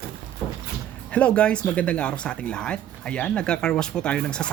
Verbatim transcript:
Hello guys, magandang araw sa ating lahat. Ayan, nagka-car wash po tayo ng sasakyan.